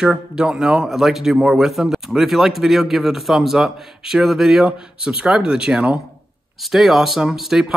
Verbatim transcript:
Sure, don't know. I'd like to do more with them. But if you like the video, give it a thumbs up, share the video, subscribe to the channel. Stay awesome, stay positive.